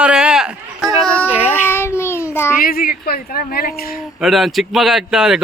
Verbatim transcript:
ಚಿಕ್ಕ ಮಗ ಆಗ್ತಾವ್ರೆ.